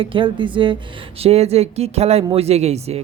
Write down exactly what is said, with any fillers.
খেলতেছে, সে যে কি খেলায় মজে গেছে।